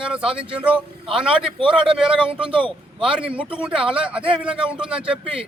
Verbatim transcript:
సాధించిండ్రో ఆనాటి పోరాటం ఎలాగా ఉంటుందో వారిని ముట్టుకుంటే అలా అదే విధంగా ఉంటుందని చెప్పి